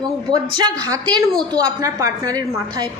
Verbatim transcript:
এবং বজ্রাঘাতের মতো আপনার পার্টনারের মাথায়